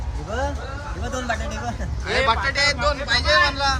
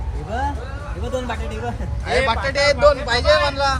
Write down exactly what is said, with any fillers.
अरे बटाटे दोन पाहिजे म्हणला.